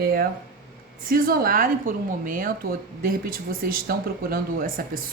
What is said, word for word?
é, se isolarem por um momento, ou de repente vocês estão procurando essa pessoa,